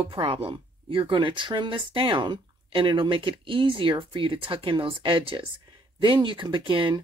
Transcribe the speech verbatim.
no problem. You're going to trim this down and it'll make it easier for you to tuck in those edges. Then you can begin